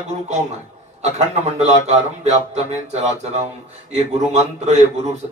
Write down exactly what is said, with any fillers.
गुरु कौन है? अखंड मंडलाकारम व्याप्तमेन चराचरम। ये गुरु मंत्र, ये गुरु